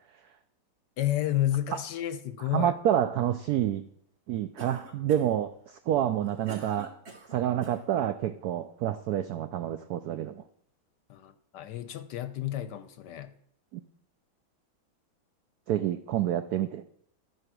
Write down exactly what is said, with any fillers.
えー、難しい、すハマごい。ったら楽しいかな。でも、スコアもなかなか下がらなかったら結構フラストレーションが溜まるスポーツだけども。あ、えー、ちょっとやってみたいかも、それ。ぜひ今度やってみて。